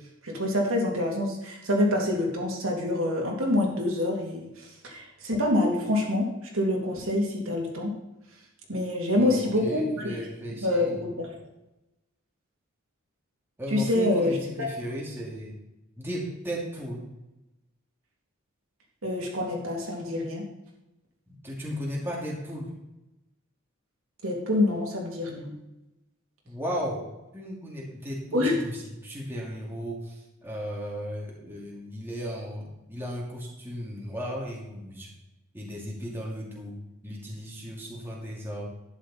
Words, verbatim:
J'ai trouvé ça très intéressant, ç ça fait passer le temps, ça dure, heu, un peu moins de deux heures et c'est pas mal franchement, je te le conseille si tu as le temps. Mais j'aime aussi beaucoup Oui, heu, comment dire? Heu, Tu mon sais, film heu, je sais comédie pas préféré, c'est Dead Deadpool. Heu, je connais pas, ça me dit rien. Tu tu ne connais pas Deadpool? Deadpool, non, ça me dit rien. Waouh! Tu ne connais Deadpool, c'est un si super héros, heu heu, il est en il a un costume noir et rouge et des épées dans le dos. Il utilise sur souvent des armes.